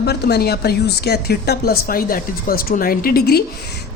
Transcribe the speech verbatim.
बराबर तो मैंने यहाँ पर यूज़ किया है theta plus five that is equals to ninety degree.